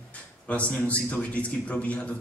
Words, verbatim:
vlastně musí to vždycky probíhat